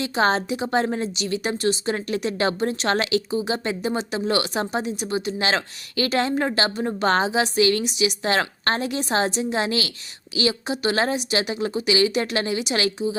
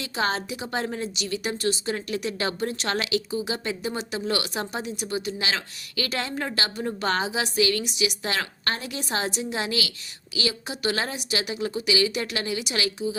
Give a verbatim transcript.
ఇక ఆర్థికపరమైన జీవితం చూసుకున్నట్లయితే డబ్బును చాలా ఎక్కువగా పెద్ద మొత్తంలో సంపాదించబోతున్నారు. ఈ టైంలో డబ్బును బాగా సేవింగ్స్ చేస్తారు. అలాగే సహజంగానే ఈ యొక్క తులారాశి జాతకులకు తెలివితేటలు అనేవి చాలా ఎక్కువగా